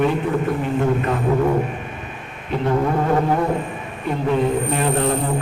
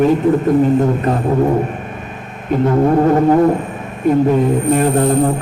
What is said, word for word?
வெளிப்படுத்தும் என்பதற்காகவோ இந்த ஊர்வலமோ இந்த மேலதளமோ